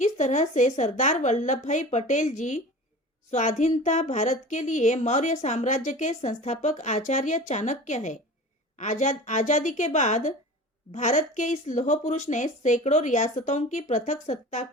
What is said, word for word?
किस तरह से सरदार वल्लभ भाई पटेल जी स्वाधीनता भारत के लिए मौर्य साम्राज्य के संस्थापक आचार्य चाणक्य है। आजाद आजादी के बाद भारत के इस लौह पुरुष ने सैकड़ों रियासतों की पृथक सत्ता